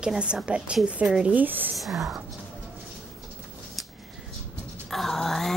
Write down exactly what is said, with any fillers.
Getting us up at two thirty, so uh,